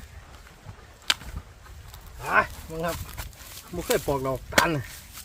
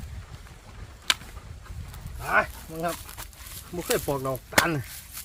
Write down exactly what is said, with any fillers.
อ่ะมึงครับไม่เคยปอกดอกตาล